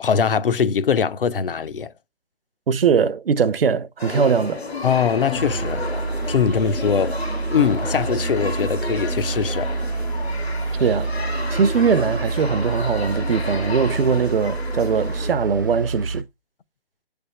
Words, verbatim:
好像还不是一个两个在哪里。不是一整片，很漂亮的。哦，那确实，听你这么说，嗯，下次去我觉得可以去试试。是呀，其实越南还是有很多很好玩的地方。你有去过那个叫做下龙湾，是不是？